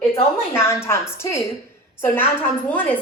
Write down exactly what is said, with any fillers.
it's only nine times two. So nine times one is